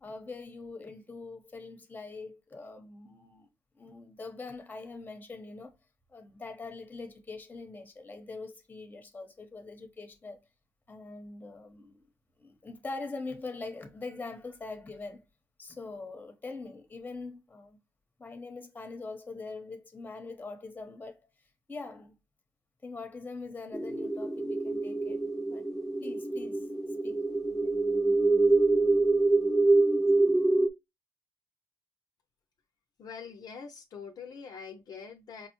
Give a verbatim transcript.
uh, were you into films like um, mm, the one I have mentioned, you know, uh, that are little educational in nature? Like there was Three Idiots also, it was educational. And um, Tare Zameen Par, like the examples I have given. So tell me, even uh, My Name is Khan is also there with man with autism, but yeah, I think autism is another new topic we can take it. But please, please speak. Well, yes, totally. I get that.